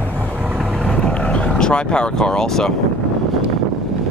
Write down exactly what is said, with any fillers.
Tri-power car also.